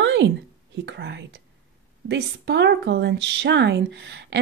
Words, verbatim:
Mine!" he cried. "They sparkle and shine, and